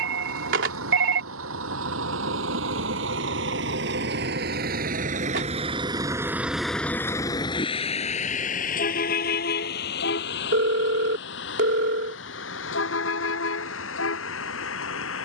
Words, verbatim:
(no speech)